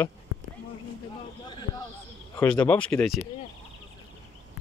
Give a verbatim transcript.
Можно до бабушки. Хочешь до бабушки дойти?